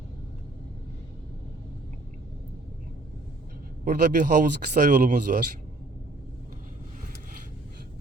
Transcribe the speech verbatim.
Burada bir havuz kısa yolumuz var.